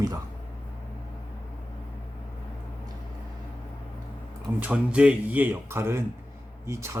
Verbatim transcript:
그럼 전제 이의 역할은 이 자